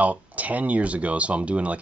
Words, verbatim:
about ten years ago, so I'm doing like